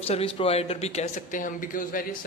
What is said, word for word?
service provider भी कह सकते हैं हम, बिकॉज वेरियस